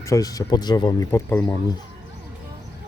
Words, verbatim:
Przejście pod drzewami, pod palmami.